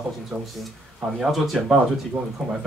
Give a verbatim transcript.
后勤中心。好，你要做简报就提供你空白